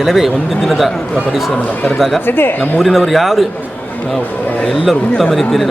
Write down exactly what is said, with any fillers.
ಕೆಲವೇ ಒಂದು ದಿನದ ಪರಿಶ್ರಮ ನಾವು ಕರೆದಾಗ ನಮ್ಮೂರಿನವರು ಯಾರು ಎಲ್ಲರೂ ಉತ್ತಮ ರೀತಿಯಲ್ಲಿ